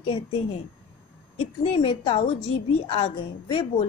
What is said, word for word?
कहते हैं। इतने में ताऊ जी भी आ गए। वे बोले,